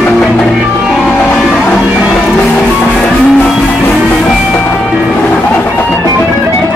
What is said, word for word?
(no speech)